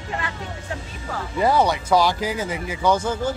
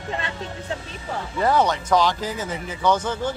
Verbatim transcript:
Connecting to some people. Yeah, like talking, and they can get closer. Look